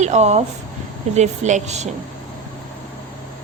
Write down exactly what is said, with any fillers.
of reflection.